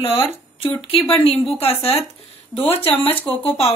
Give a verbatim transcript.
और चुटकी भर नींबू का साथ दो चम्मच कोको पाउडर